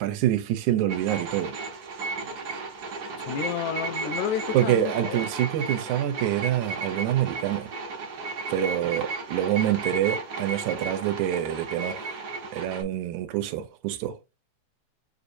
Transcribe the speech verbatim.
parece difícil de olvidar y todo. Sí, no, no, no lo había escuchado. Porque al principio pensaba que era alguna americana, pero luego me enteré años atrás de que, de que no, era un, un ruso, justo.